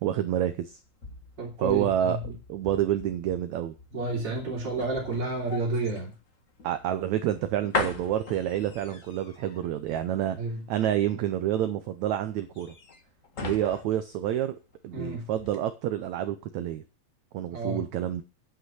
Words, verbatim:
واخد مراكز. فهو اوكي. بادي بيلدينج جامد قوي. كويس، يعني انتوا ما شاء الله عيله كلها رياضيه يعني. ع- على فكرة انت فعلا، انت لو دورت هي العيلة فعلا كلها بتحب الرياضة. يعني انا ايوه. انا يمكن الرياضة المفضلة عندي الكورة. ليا اخويا الصغير امم بيفضل اكتر الالعاب القتالية، كونغ فو اه والكلام ده.